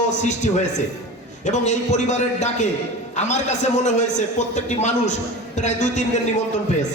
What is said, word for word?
সৃষ্টি হয়েছে এবং এই পরিবারের ডাকে আমার কাছে মনে হয়েছে প্রত্যেকটি মানুষ প্রায় দুই তিনজন নিমন্ত্রণ পেয়েছে।